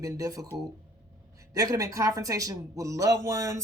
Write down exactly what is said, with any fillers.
been difficult. There could have been confrontation with loved ones.